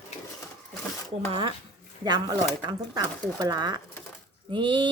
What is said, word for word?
ปูม้ายำอร่อยตำส้มตำปูปลาร้านี่